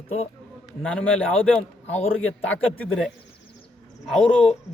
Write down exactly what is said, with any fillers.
ನನ್ನ ಮೇಲೆ ಯಾವುದೇ ಅವ್ರಿಗೆ ತಾಕತ್ತಿದ್ರೆ ಅವರು